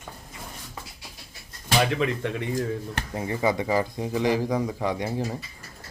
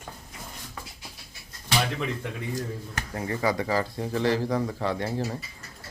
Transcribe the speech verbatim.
ਅੱਜ ਬੜੀ ਤਕੜੀ ਦੇ ਵੇਖ ਲੋ ਚੰਗੇ ਕੱਦ ਕਾਠ ਸੀ। ਚਲੋ ਇਹ ਵੀ ਤੁਹਾਨੂੰ ਦਿਖਾ ਦਿਆਂਗੇ ਉਹਨੇ